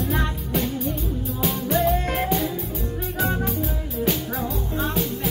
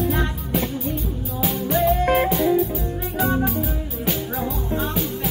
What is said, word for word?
(no speech)